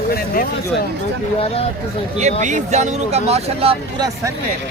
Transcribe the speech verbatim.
ये बीस जानवरों का माशाल्लाह पूरा सेट है।